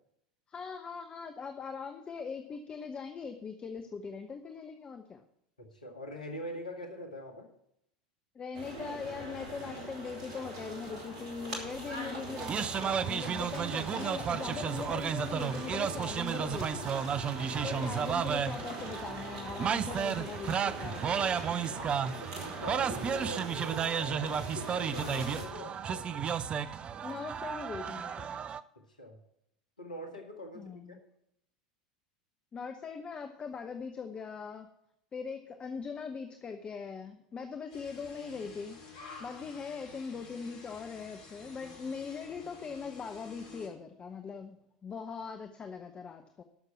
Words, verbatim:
हाँ हाँ हाँ, आप आराम से एक वीक के लिए जाएंगे, एक वीक के लिए स्कूटी रेंटल पे ले लेंगे और क्या। अच्छा, और रहने वहने का कैसे रहता है वहाँ पर? रहने का यार, मैं तो लास्ट टाइम गई थी तो होटल में रुकी थी, एयरबीएनबी भी रुकी Jeszcze थी। małe pięć minut będzie główne otwarcie przez organizatorów i rozpoczniemy, drodzy Państwo, naszą dzisiejszą zabawę. ज्यादा से बचाना है यार। Majster Track Wola Jabłońska. Po raz pierwszy mi się wydaje, że chyba w historii tutaj wi- wszystkich wiosek. North side ही गई थी मैं तो। अच्छा, तो नॉर्थ साइड में कौन कौन सी पिक है? नॉर्थ साइड में आपका बागा बीच हो गया, फिर एक अंजुना बीच करके है। मैं तो बस ये दो में ही गई थी, बाकी है आई थिंक दो तीन बीच और है अच्छे, बट मेजरली तो फेमस बागा बीच ही है उधर का। मतलब बहुत अच्छा लगा था रात को।